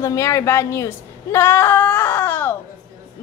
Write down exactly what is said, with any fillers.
The Mary bad news. No!